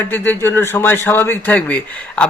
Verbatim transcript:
শিক্ষার্থীদের জন্য সময় স্বাভাবিক থাকবে।